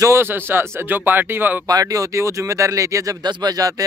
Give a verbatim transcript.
जो जो party party होती है वो जिम्मेदारी लेती है, जब दस बज जाते हैं